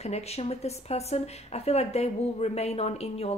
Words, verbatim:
connection with this person. I feel like they will remain on in your